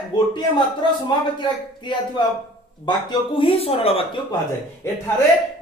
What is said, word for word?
गोटे मात्र समापकी क्रिया थिबा वाक्य को ही सरल वाक्य कहा जाए। एठारे